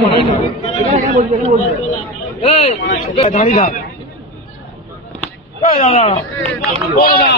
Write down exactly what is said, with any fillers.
দাঁড়িয়ে